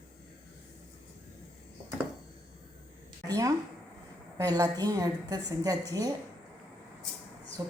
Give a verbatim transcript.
எல்லாத்தையும் எடுத்து செஞ்சாச்சு.